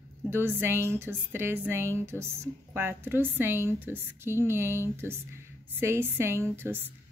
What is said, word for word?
duzentos, trezentos, quatrocentos, quinhentos, seiscentos,